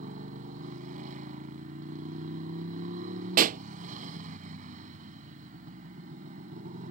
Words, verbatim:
(no speech)